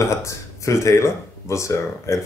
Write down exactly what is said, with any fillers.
hat Phil Taylor, was ja einfach